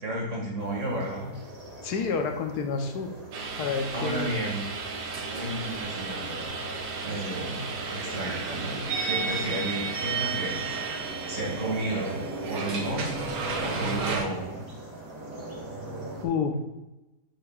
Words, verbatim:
Creo que continúo yo, ¿verdad? Sí, ahora continúas tú. A ver, ahora ¿quién? Bien. Yo prefiero ser comido por un monstruo o por un lobo. Uh.